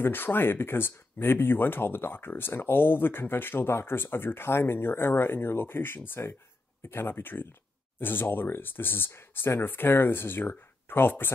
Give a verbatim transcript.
Even try it because maybe you went to all the doctors and all the conventional doctors of your time in your era, in your location say it cannot be treated. This is all there is. This is standard of care. This is your twelve percent